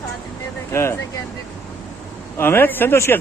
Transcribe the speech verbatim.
Tatilde de bize geldik. Ahmet sen de hoş geldin.